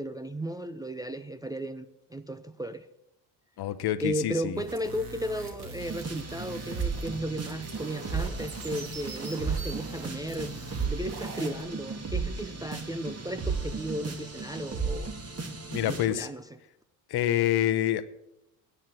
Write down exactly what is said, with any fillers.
del organismo, lo ideal es, es variar en, en todos estos colores. Ok, ok, Eh, sí, pero sí. cuéntame tú qué te ha dado eh, resultado, qué, qué es lo que más comías antes, qué, qué es lo que más te gusta comer, de qué te estás privando, qué ejercicio estás haciendo, cuál es tu objetivo nutricional o, o, o Mira, muscular, pues no sé. eh,